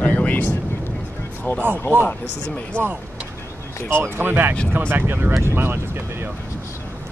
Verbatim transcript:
Released. Hold on, whoa, hold whoa. on. This is amazing. Whoa. Okay, oh, so it's coming back. It's coming back the other direction. You might want to just get video.